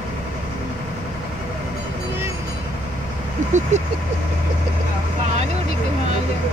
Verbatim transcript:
പാല് കുടിക്കും പാല്